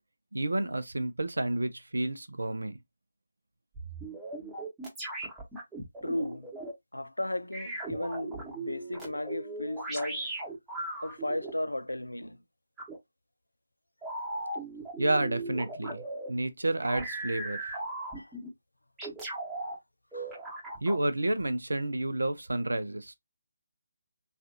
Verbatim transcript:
Even a simple sandwich feels gourmet. True. After hiking, even basic Maggie feels like a five star hotel meal. Yeah, definitely. Nature adds flavor. You earlier mentioned you love sunrises.